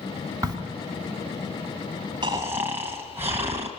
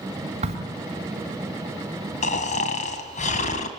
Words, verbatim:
(no speech)